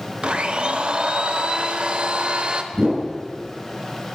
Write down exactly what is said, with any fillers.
(no speech)